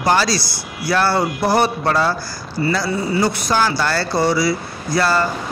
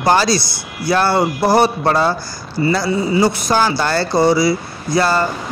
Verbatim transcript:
बारिश या बहुत बड़ा नुकसानदायक और या